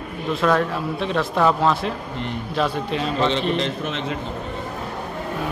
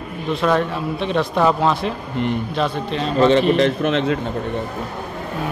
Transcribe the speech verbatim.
दूसरा हम तक रास्ता आप वहाँ से जा सकते हैं। बाकी एग्जिट नहीं पड़ेगा।